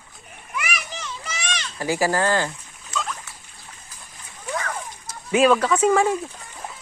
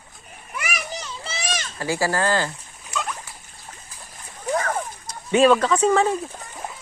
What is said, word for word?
Halika na. Bi, wag ka kasing manig.